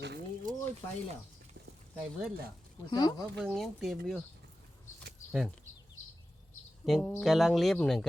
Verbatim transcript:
นี่โอ้ยไปแล้วไก่เบิดแล้วผู้สาวเขาเบิ่งยังเต็มอยู่นั่นยังกำลังเล็บหนึ่ง